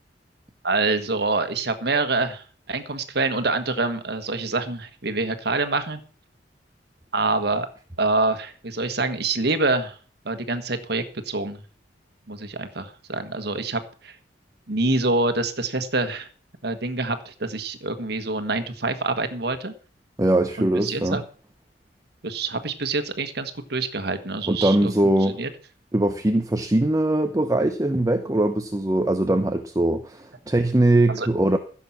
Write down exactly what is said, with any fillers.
Also, ich habe mehrere Einkommensquellen, unter anderem äh, solche Sachen, wie wir hier gerade machen. Aber äh, wie soll ich sagen, ich lebe äh, die ganze Zeit projektbezogen, muss ich einfach sagen. Also ich habe nie so das, das feste äh, Ding gehabt, dass ich irgendwie so nine to five arbeiten wollte. Ja, ich Und fühle bis das, jetzt, ja. äh, das habe ich bis jetzt eigentlich ganz gut durchgehalten. Also Und es dann äh, so funktioniert. über viele verschiedene Bereiche hinweg oder bist du so, also dann halt so Technik Also oder